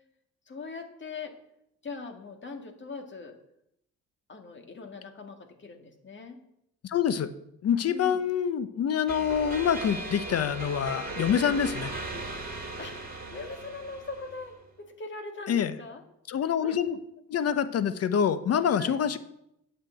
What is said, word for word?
そうやって、じゃあ、もう男女問わず、あの、いろんな仲間ができるんですね。そうです。一番、ね、あの、うまくできたのは嫁さんですね。あ、嫁様もそこで見つけられたんですええ。か？そこのお店じゃなかったんですけど、ママが紹介し